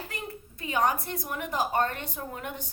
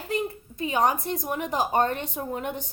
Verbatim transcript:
think Beyonce is one of the artists or one of the